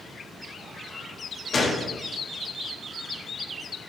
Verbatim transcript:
(no speech)